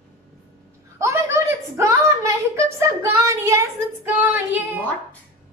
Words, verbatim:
Oh my god, it's gone! My hiccups are gone! Yes, it's gone! Yay! What?